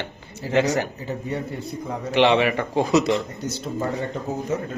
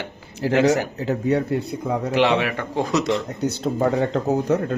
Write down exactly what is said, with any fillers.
এটা এটা বিআরপিএফসি ক্লাবের ক্লাবের একটা কবুতর, একটা স্টপ বার্ডের একটা কবুতর।